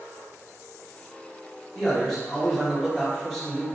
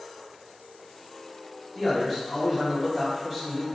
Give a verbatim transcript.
The others, always on the lookout for some new